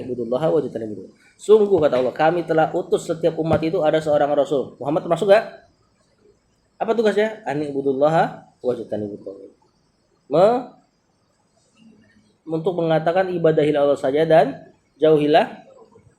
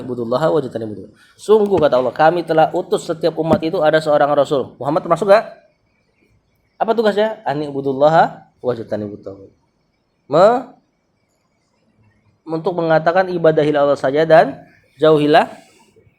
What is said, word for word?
Ibudullaha wa jatanibudu. Sungguh kata Allah, kami telah utus setiap umat itu ada seorang rasul. Muhammad termasuk enggak? Apa tugasnya? Ani ibudullaha wa jatanibudu. Me untuk mengatakan ibadahilah Allah saja dan jauhilah